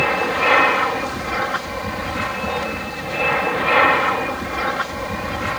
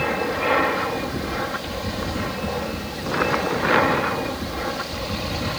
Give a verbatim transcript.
(no speech)